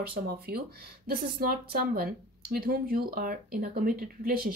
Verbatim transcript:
For some of you, this is not someone with whom you are in a committed relationship.